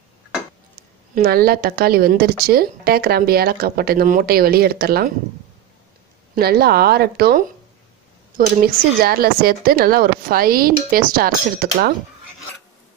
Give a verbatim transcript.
நல்லா தக்காளி வெந்துருச்சு. பட்டை கிராம்பு ஏலக்காய் போட்ட இந்த மூட்டையை வெளியே எடுத்துடலாம். நல்லா ஆறட்டும். ஒரு மிக்ஸி ஜாரில் சேர்த்து நல்லா ஒரு ஃபைன் பேஸ்ட்டு அரைச்சி எடுத்துக்கலாம்.